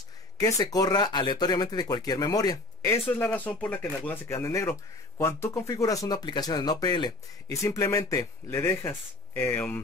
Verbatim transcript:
que se corra aleatoriamente de cualquier memoria. Eso es la razón por la que en algunas se quedan en negro. Cuando tú configuras una aplicación en O P L y simplemente le dejas eh,